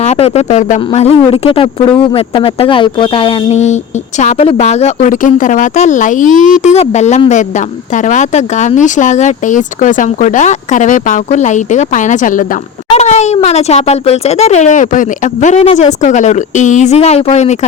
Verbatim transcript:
Cap అయితే పెడదాం. మళ్ళీ ఉడికేటప్పుడు మెత్త మెత్తగా అయిపోతాయని చేపలు బాగా ఉడికిన తర్వాత లైట్ గా బెల్లం వేద్దాం. తర్వాత గార్నిష్ లాగా టేస్ట్ కోసం కూడా కరివేపాకు లైట్ గా పైన చల్లుద్దాం. మన చేపల పులుసు అయితే రెడీ అయిపోయింది. ఎవరైనా చేసుకోగలరు, ఈజీగా అయిపోయింది.